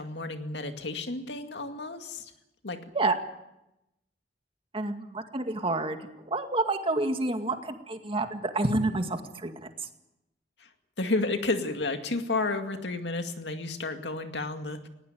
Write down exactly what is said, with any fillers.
a morning meditation thing almost? Like Yeah. And what's gonna be hard? What what might go easy and what could maybe happen, but I limit myself to three minutes. three minute 'cause, like, too far over three minutes, and then you start going down the